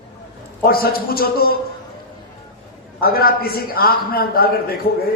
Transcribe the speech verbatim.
और सच पूछो तो अगर आप किसी की आंख में आंख डालकर देखोगे